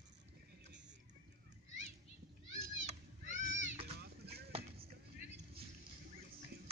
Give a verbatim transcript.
Get off of there and start.